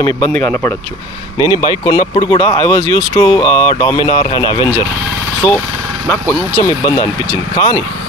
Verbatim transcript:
ఇబ్బంది కనపడచ్చు. నేను ఈ బైక్ కొన్నప్పుడు కూడా I was use to Dominar and Avenger, so నాకు కొంచెం ఇబ్బంది అనిపించింది. కానీ